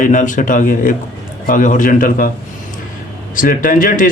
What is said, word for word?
null set आ गया, एक आ गया हॉरिजॉन्टल का, इसलिए टेंजेंट